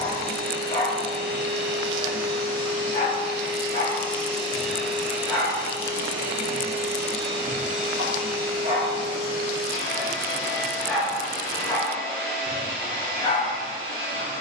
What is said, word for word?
(no speech)